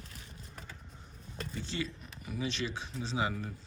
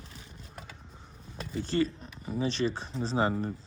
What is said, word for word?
які, наче як, не знаю,